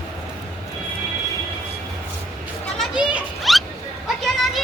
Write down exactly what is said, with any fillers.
Jangan lagi. Oke lagi.